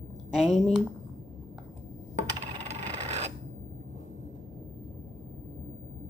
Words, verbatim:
Amy.